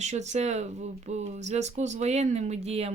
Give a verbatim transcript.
що це в зв'язку з воєнними діями